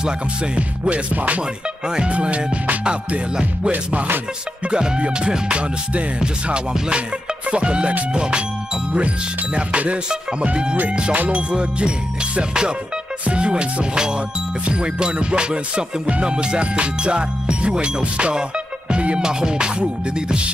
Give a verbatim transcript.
like I'm saying, where's my money? I ain't playing, out there like, where's my honeys? You gotta be a pimp to understand just how I'm laying. Fuck a Lex bubble, I'm rich, and after this, I'ma be rich all over again, except double. See, you ain't so hard. If you ain't burning rubber and something with numbers after the dot, you ain't no star. Me and my whole crew, they need a shit.